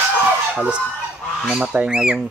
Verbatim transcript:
halos namatay nga yung